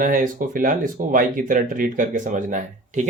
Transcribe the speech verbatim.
है इसको फिलहाल इसको y की तरह ट्रीट करके समझना है, ठीक है।